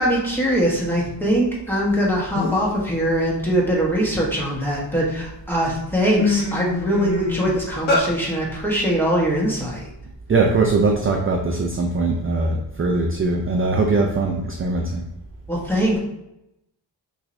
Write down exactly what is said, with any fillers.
I'm curious, and I think I'm gonna hop mm. off of here and do a bit of research on that. But uh, thanks. Mm. I really enjoyed this conversation. I appreciate all your insight. Yeah, of course. We're about to talk about this at some point uh, further too, and I hope you have fun experimenting. Well, thanks.